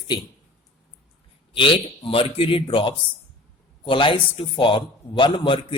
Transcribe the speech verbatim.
fifteen. eight mercury drops collides to form one mercury